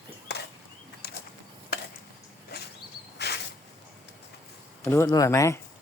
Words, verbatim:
ดูดูหน่อยไหม